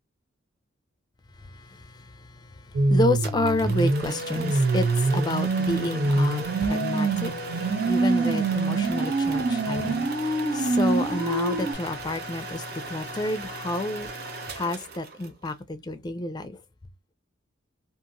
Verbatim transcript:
Those are a great questions. It's about being uh, pragmatic, even with emotionally charged items. So uh, now that your apartment is decluttered, how has that impacted your daily life?